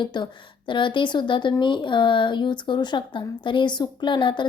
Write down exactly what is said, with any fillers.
येतं, तर ते सुद्धा तुम्ही यूज करू शकता. तर हे सुकलं ना तर